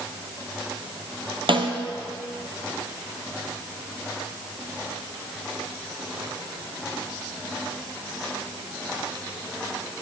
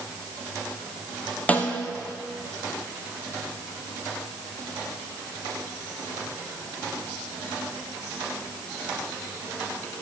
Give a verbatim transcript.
(no speech)